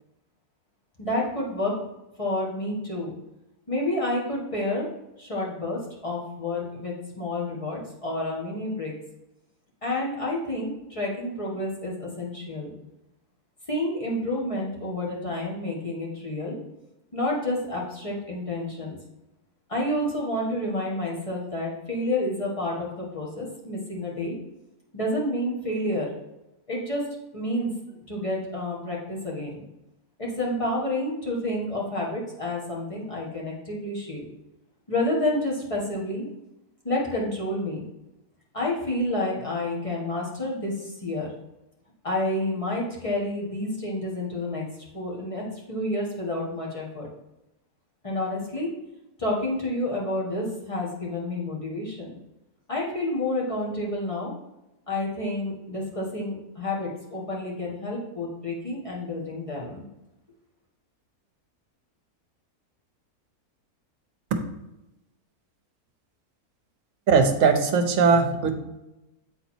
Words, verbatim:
That could work for me too. Maybe I could pair short bursts of work with small rewards or a mini breaks. And I think tracking progress is essential. Seeing improvement over the time, making it real, not just abstract intentions. I also want to remind myself that failure is a part of the process. Missing a day doesn't mean failure, it just means to get uh, practice again. It's empowering to think of habits as something I can actively shape rather than just passively let control me. I feel like I can master this year. I might carry these changes into the next four, next few years without much effort. And honestly, talking to you about this has given me motivation. I feel more accountable now. I think discussing habits openly can help both breaking and building them. Yes, that's such a good